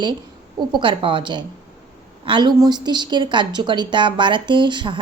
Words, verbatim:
উপকার পাওয়া যায়। আলু মস্তিষ্কের কার্যকারিতা বাড়াতে সাহায্য